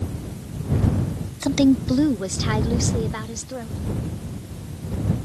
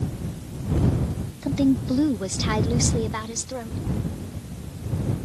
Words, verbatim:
Something blue was tied loosely about his throat.